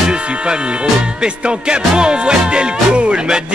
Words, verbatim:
Je suis pas Miro, peste en capot, on voit tel cool, me dit.